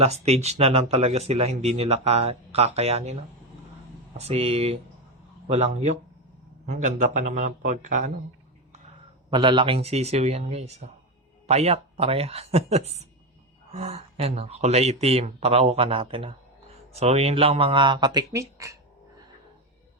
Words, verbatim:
last stage na lang talaga sila, hindi nila kakayanin, no? Kasi walang yolk. Ang ganda pa naman ng pagka, ano, malalaking sisiw yan, guys. Payat, parehas. Yan, no? Kulay itim, paraukan natin, ha? So, yun lang mga kateknik.